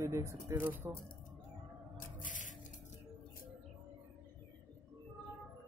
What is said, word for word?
ये देख सकते हैं दोस्तों।